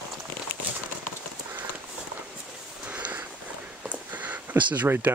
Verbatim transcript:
This is right down.